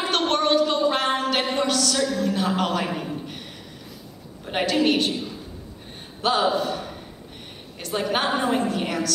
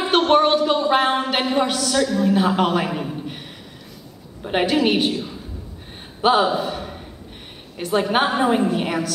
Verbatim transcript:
make the world go round and who are certainly not all I need. But I do need you. Love is like not knowing the answer.